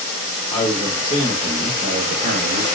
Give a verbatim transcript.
I was thinking, uh, apparently,